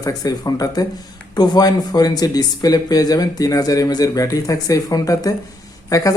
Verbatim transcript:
থাকছে এই ফোনটাতে। Two point four inch display পেয়ে যাবেন, তিন হাজার এমএএচ এর ব্যাটারি থাকছে এই ফোনটাতে। এক